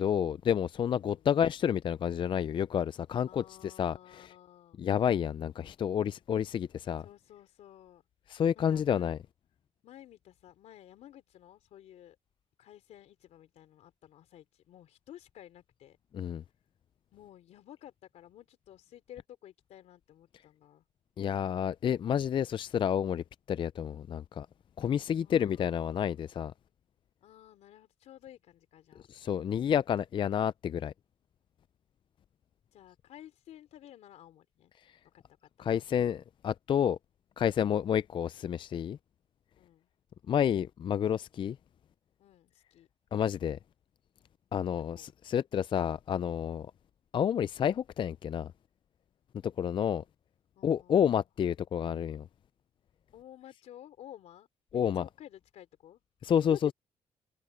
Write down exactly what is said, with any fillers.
ど、でもそんなごった返しとるみたいな感じじゃないよ。よくあるさ、観光地ってさ、あやばいやん。なんか人おり、おりすぎてさ、そうそうそう。そういう感じではない。前見たさ、前山口のそういう海鮮市場みたいなのあったの、朝市。もう人しかいなくて、うん。もうやばかったから、もうちょっと空いてるとこ行きたいなって思ってたんだ。いやー、え、マジでそしたら青森ぴったりやと思う。なんか、混みすぎてるみたいなのはないでさ、ああ、なるほど。ちょうどいい感じか、じゃあ。そう、賑やかな、やなーってぐらい。じゃあ、海鮮食べるなら青森ね。わかったわかった。海鮮、あと、海鮮も、もう一個おすすめしていい？うん。前、マグロ好き？うん、好き。あ、マジで。あの、そ、それやったらさ、あの、青森最北端やっけなのところの、うん。お、大間っていうところがあるんよ。大間町大間え、めっちゃ大間。北海道近いとこそうそうそう。